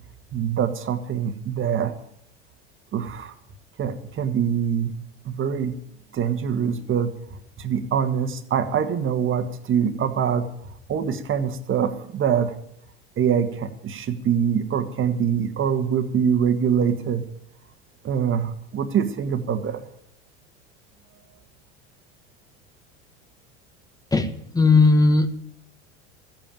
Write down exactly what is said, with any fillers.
That's something that oof, can, can be very dangerous. But to be honest, I, I don't know what to do about all this kind of stuff that A I can, should be or can be or will be regulated. Uh, what do you think about that? Mm,